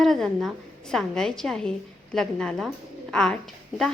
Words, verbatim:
महाराजांना सांगायचे आहे. लग्नाला आठ दहा